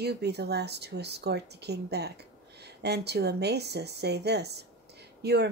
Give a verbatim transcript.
You be the last to escort the king back. And to Amasis say this, You are